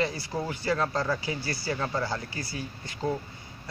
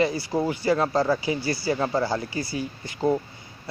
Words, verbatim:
इसको उस जगह पर रखें जिस जगह पर हल्की सी इसको